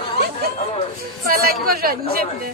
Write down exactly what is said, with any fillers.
Fala que eu já